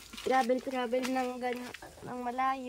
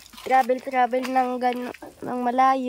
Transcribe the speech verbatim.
travel travel ng gano ng malayo.